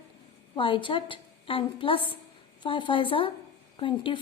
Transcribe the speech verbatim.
y z and plus five fives are twenty-four.